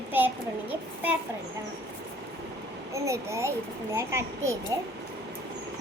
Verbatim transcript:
Paper ഉണ്ടെങ്കിൽ paper എടുക്കണം. എന്നിട്ട് ഇത് ഞാൻ കട്ട് ചെയ്ത്